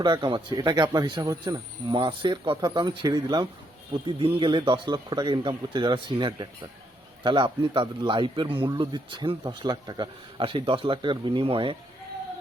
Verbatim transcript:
টাকা কামাচ্ছে, এটা কি আপনার হিসাব হচ্ছে না? মাসের কথা তো আমি ছেড়ে দিলাম, প্রতিদিন গেলে দশ লক্ষ টাকা ইনকাম করছে যারা সিনিয়র ডাক্তার। তাহলে আপনি তাদের লাইফের মূল্য দিচ্ছেন দশ লাখ টাকা, আর সেই দশ লাখ টাকার বিনিময়ে